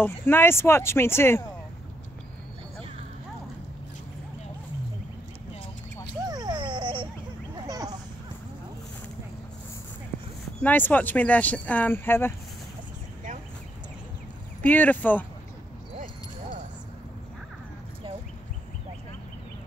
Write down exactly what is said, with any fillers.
Nice watch me too. Nice watch me there, um, Heather. Beautiful.